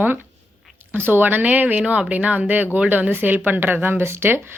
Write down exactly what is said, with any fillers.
So உடனே வேணும் அப்படின்னா வந்து கோல்டை வந்து சேல் பண்ணுறது தான் பெஸ்ட்டு.